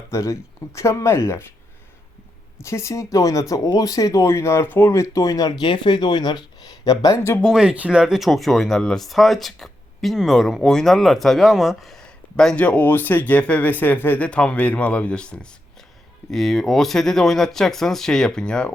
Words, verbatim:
mükemmeller. Kesinlikle oynatır. O S'de oynar, Forvet'te oynar, G F'de oynar. Ya bence bu mevkilerde çok iyi oynarlar. Sağ açık bilmiyorum. Oynarlar tabii ama bence O S, G F ve S F'de tam verim alabilirsiniz. Ee, O S'de de oynatacaksanız şey yapın ya.